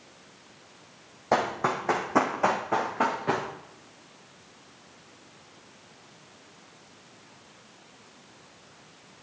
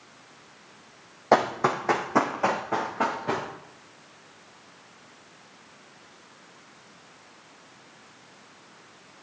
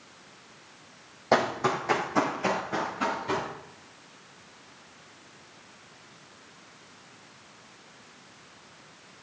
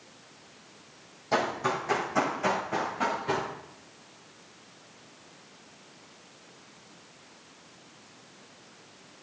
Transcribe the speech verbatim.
(no speech)